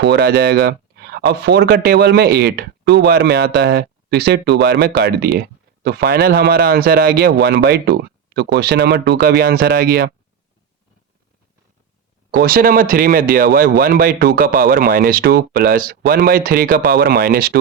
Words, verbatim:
Four आ जाएगा। अब four का टेबल में एट टू बार में आता है तो इसे टू बार में काट दिए, तो फाइनल हमारा आंसर आ गया वन बाई टू। तो क्वेश्चन नंबर टू का भी आंसर आ गया। क्वेश्चन नंबर थ्री में दिया हुआ है वन बाई टू का power minus two plus one by three का पावर माइनस टू